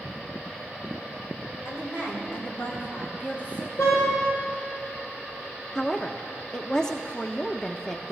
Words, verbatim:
And the men and the butterfly feel the same. However, it wasn't for your benefit